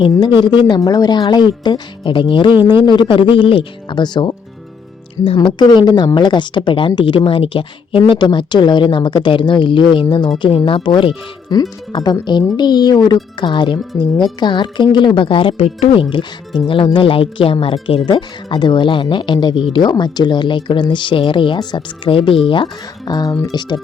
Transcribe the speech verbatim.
എന്ന് കരുതി നമ്മൾ ഒരാളെ ഇട്ട് ഇടങ്ങേറി ചെയ്യുന്നതിന് ഒരു പരിധിയില്ലേ? അപ്പോൾ സോ നമുക്ക് വേണ്ടി നമ്മൾ കഷ്ടപ്പെടാൻ തീരുമാനിക്കുക, എന്നിട്ട് മറ്റുള്ളവർ നമുക്ക് തരുന്നോ ഇല്ലയോ എന്ന് നോക്കി നിന്നാൽ പോരെ. അപ്പം എൻ്റെ ഈ ഒരു കാര്യം നിങ്ങൾക്ക് ആർക്കെങ്കിലും ഉപകാരപ്പെട്ടുവെങ്കിൽ നിങ്ങളൊന്ന് ലൈക്ക് ചെയ്യാൻ മറക്കരുത്. അതുപോലെ തന്നെ എൻ്റെ വീഡിയോ മറ്റുള്ളവരിലേക്കൂടെ ഒന്ന് ഷെയർ ചെയ്യുക, സബ്സ്ക്രൈബ് ചെയ്യുക. ഇഷ്ടപ്പെട്ട